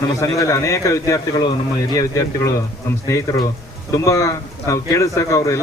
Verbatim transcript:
ನಮ್ಮ ಸಂಘದಲ್ಲಿ ಅನೇಕ ವಿದ್ಯಾರ್ಥಿಗಳು, ನಮ್ಮ ಹಿರಿಯ ವಿದ್ಯಾರ್ಥಿಗಳು, ನಮ್ಮ ಸ್ನೇಹಿತರು ತುಂಬಾ ನಾವು ಕೇಳಿದ ಸಾಕ ಅವರು